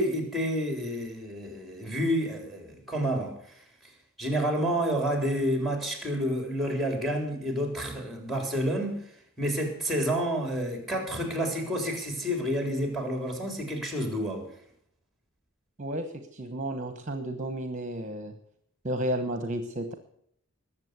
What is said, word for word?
été euh, vu euh, comme avant. Généralement, il y aura des matchs que le, le Real gagne et d'autres Barcelone. Mais cette saison, euh, quatre classicos successifs réalisés par le Barça, c'est quelque chose de wow. Ouais, effectivement, on est en train de dominer euh, le Real Madrid cette